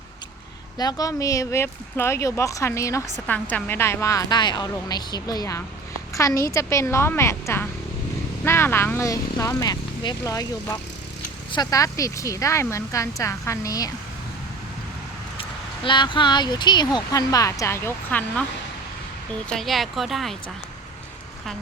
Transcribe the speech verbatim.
แล้วก็มีเว็บร้อยยูบ็อกคันนี้เนาะสตางค์จำไม่ได้ว่าได้เอาลงในคลิปหรือยังคันนี้จะเป็นล้อแม็กจ้ะหน้าหลังเลยล้อแม็กเว็บร้อยยูบ็อกสตาร์ทติดขี่ได้เหมือนกันจ้ะคันนี้ราคาอยู่ที่ หกพัน บาทจ้ะยกคันเนาะหรือจะแยกก็ได้จ้ะ